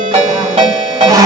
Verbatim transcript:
(no speech)